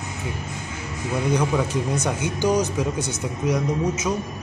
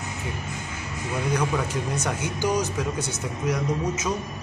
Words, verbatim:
Okay. Igual les dejo por aquí un mensajito, espero que se estén cuidando mucho.